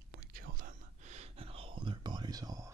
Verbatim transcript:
We kill them and haul their bodies off.